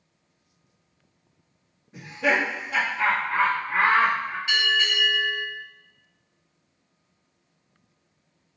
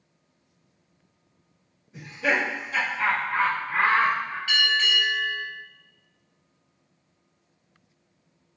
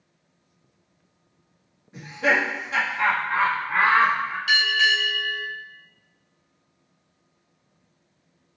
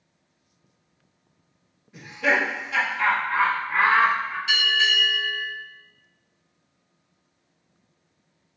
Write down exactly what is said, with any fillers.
(no speech)